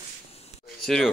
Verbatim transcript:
Серег,